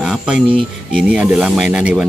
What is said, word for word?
Apa ini? Ini adalah mainan hewan